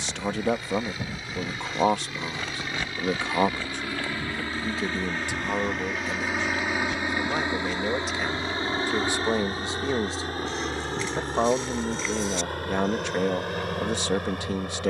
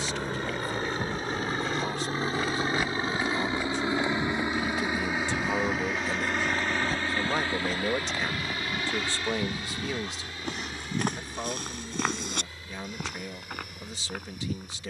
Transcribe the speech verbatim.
started out from it, and crossbones, and the carpentry, to the intolerable image. So Michael made no attempt to explain his feelings to him, but followed him meekly enough down the trail of the serpentine stairs.